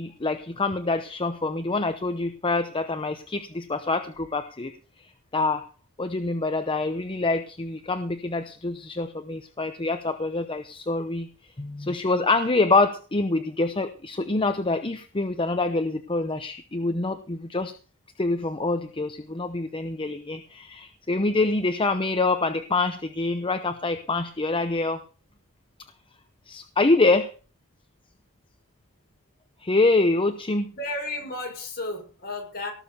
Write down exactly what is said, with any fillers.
like you can't make that decision for me. The one I told you prior to that time, I skipped this part, so I had to go back to it. That what do you mean by that? That I really like you. You can't be making that those decisions for me. It's fine. So you had to apologize. That is sorry. So she was angry about him with the girl. So, so he now told her if being with another girl is a problem, that she he would not. He would just stay away from all the girls. He would not be with any girl again. So immediately they shall made up and they punched again. Right after he punched the other girl. Are you there? Hey, Ochim. Very much so, Oga.